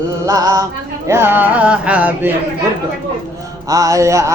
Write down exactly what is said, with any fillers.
Allah ya Habib. Ayah